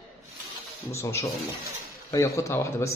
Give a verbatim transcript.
بصوا ما شاء الله، هي قطعة واحدة بس